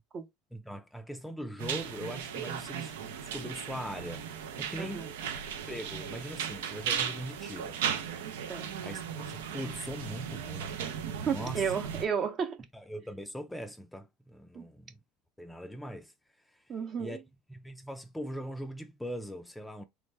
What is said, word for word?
Então, a a questão do jogo, eu acho que é mais você des descobrir sua área. É que nem Aham. emprego, imagina assim, você vai jogar um joguinho de tiro. Aí você pensa: "Putz, sou muito bom. Nossa". Eu eu. Ah, eu também sou péssimo, tá. Não não tem nada demais. E aí, Uhum. de repente, você fala assim: "Pô, vou jogar um jogo de puzzle", sei lá, um